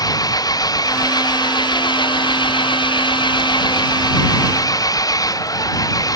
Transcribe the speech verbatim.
(no speech)